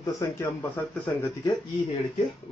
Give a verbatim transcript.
ಸಂಖ್ಯೆ ಎಂಬ ಸತ್ಯ ಸಂಗತಿಗೆ ಈ ಹೇಳಿಕೆ